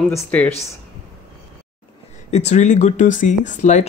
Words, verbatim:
the stairs. It's really good to see slight